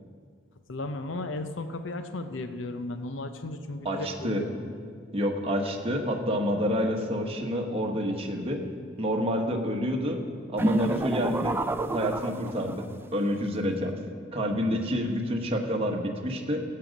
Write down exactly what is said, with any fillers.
Hatırlamıyorum ama en son kapıyı açmadı diye biliyorum ben. Onu açınca çünkü... Açtı. Yok açtı. Hatta Madara ile savaşını orada geçirdi. Normalde ölüyordu ama Naruto geldi. Hayatını kurtardı. Ölmek üzereyken. Kalbindeki bütün çakralar bitmişti.